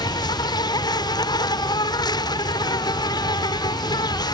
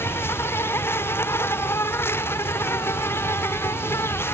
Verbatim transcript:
(no speech)